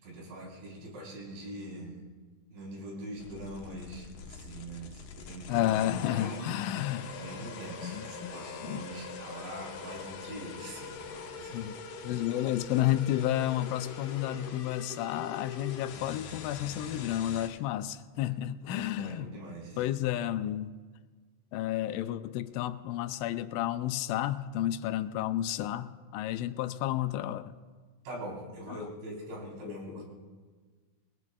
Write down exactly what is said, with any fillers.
Vou te falar que tem que ter parceiro de... no nível dos dramas, assim, né? Ah. Beleza, quando a gente tiver uma próxima oportunidade de conversar, a gente já pode conversar sobre dramas, acho massa. É, demais. Pois é, amigo. É, eu vou ter que ter uma, uma saída para almoçar, estão me esperando para almoçar. Aí a gente pode se falar uma outra hora. Tá bom, eu vou ter que ficar ruim também, um